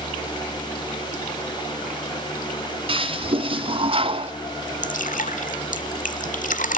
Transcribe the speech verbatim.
(no speech)